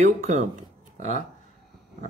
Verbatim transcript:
o campo, tá?